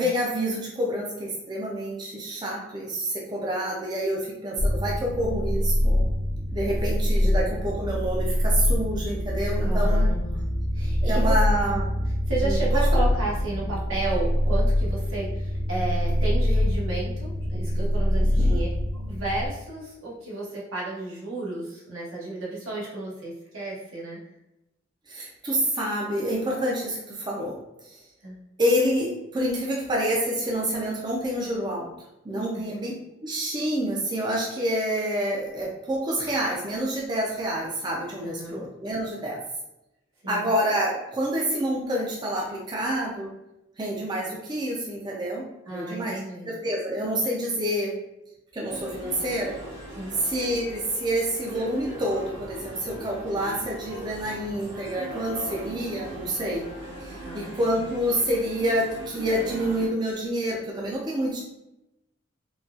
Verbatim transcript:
Tem aviso de cobrança, que é extremamente chato isso, ser cobrado, e aí eu fico pensando, vai que eu corro risco, de repente, de daqui a pouco meu nome fica sujo, entendeu? Então, é uma... Você já chegou a colocar assim no papel quanto que você é, tem de rendimento, economizando esse dinheiro, versus o que você paga de juros nessa dívida, principalmente quando você esquece, né? Tu sabe, é importante isso que tu falou. Ele, por incrível que pareça, esse financiamento não tem um juro alto. Não tem, é bem baixinho, assim, eu acho que é, é poucos reais, menos de dez reais, sabe, de um mês pro outro, menos de dez. Sim. Agora, quando esse montante está lá aplicado, rende mais do que isso, entendeu? Rende ah, mais, com certeza. Eu não sei dizer, porque eu não sou financeira, se, se esse volume todo, por exemplo, se eu calculasse a dívida na íntegra, quanto seria, não sei. E quanto seria que ia diminuir o meu dinheiro, porque eu também não tenho muito